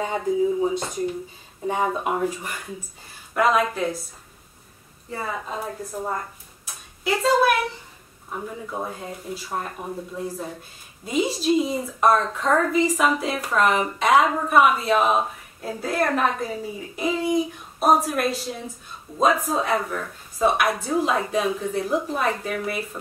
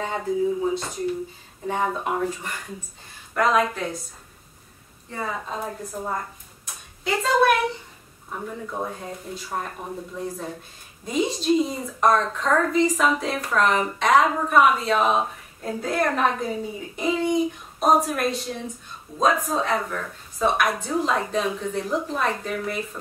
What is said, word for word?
I have the nude ones too, and I have the orange ones. But I like this. Yeah, I like this a lot. It's a win. I'm gonna go ahead and try on the blazer. These jeans are curvy something from Abercrombie, y'all, and they are not gonna need any alterations whatsoever. So I do like them because they look like they're made for